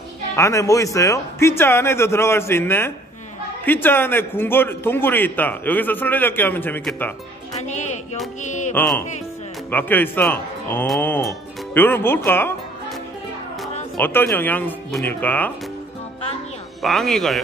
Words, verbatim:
안에 뭐 있어요? 피자 안에도 들어갈 수 있네? 피자 안에 궁궐, 동굴이 있다. 여기서 술래잡기 하면 재밌겠다. 아니, 여기 어. 막혀있어요. 막혀있어? 어. 이거는 뭘까? 어떤 영양분일까? 어, 빵이요. 빵이가요?